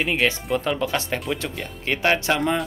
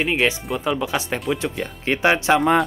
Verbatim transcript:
Ini guys, botol bekas teh pucuk ya. Kita sama